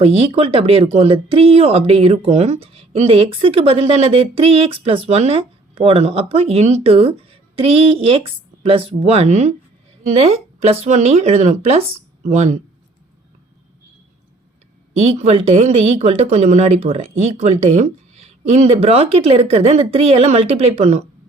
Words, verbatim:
இப்போ equal to அப்படியே இருக்கும், இந்த த்ரீயும் அப்படியே இருக்கும். இந்த எக்ஸுக்கு பதில் தான் என்னது த்ரீ எக்ஸ் ப்ளஸ் ஒன்று போடணும். அப்போ into three X plus one, இந்த ப்ளஸ் ஒன்னையும் எழுதணும், ப்ளஸ் ஒன் ஈக்குவல் டு, இந்த ஈக்குவல் டு கொஞ்சம் முன்னாடி போடுறேன், ஈக்குவல் டு இந்த ப்ராக்கெட்டில் இருக்கிறத இந்த த்ரீ எல்லாம் மல்டிப்ளை பண்ணும்.